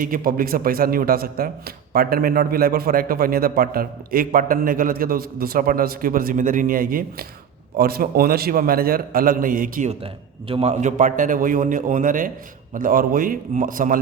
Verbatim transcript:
कि पब्लिक से पैसा नहीं उठा सकता। पार्टनर में not be liable for act of any other partner, एक पार्टनर ने गलत किया तो दूसरा पार्टनर उसके ऊपर जिम्मेदारी नहीं आएगी। और इसमें ओनरशिप और मैनेजर अलग नहीं, एक ही होता है। जो जो पार्टनर है वही ओनर है, मतलब और वही संभाल